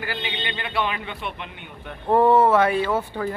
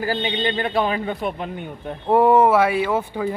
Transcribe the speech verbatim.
करने के लिए मेरा कमांड बॉक्स ओपन नहीं होता। ओ भाई ऑफ थोड़ी